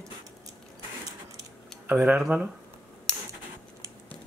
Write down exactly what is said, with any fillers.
A ver, ármalo.